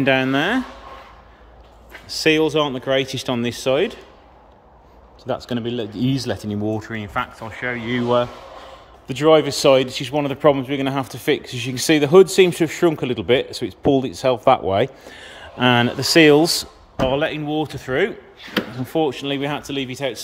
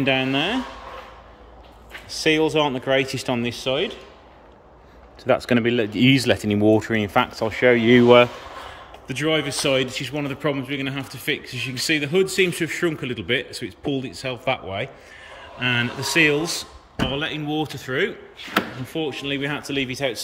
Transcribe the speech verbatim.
Down there. Seals aren't the greatest on this side, so that's going to be he's letting him water in. In fact, I'll show you uh, the driver's side. This is one of the problems we're going to have to fix. As you can see, the hood seems to have shrunk a little bit, so it's pulled itself that way, and the seals are letting water through. Unfortunately, we had to leave it out